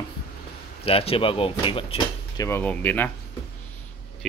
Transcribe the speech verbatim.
Giá chưa bao gồm phí vận chuyển, chưa bao gồm biến áp.